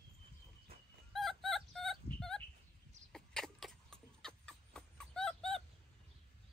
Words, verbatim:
(no speech)